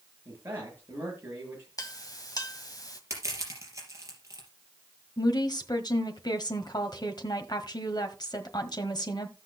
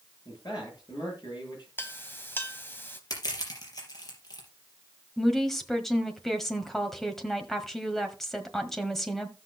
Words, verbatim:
In fact, the mercury, which... Moody, Spurgeon, McPherson called here tonight after you left, said Aunt Jamesina.